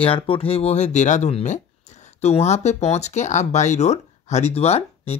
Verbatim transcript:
Airport है वो है देहरादून में। तो वहाँ पे पहुँच के आप बाई रोड हरिद्वार नहीं